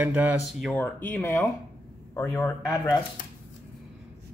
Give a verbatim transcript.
send us your email or your address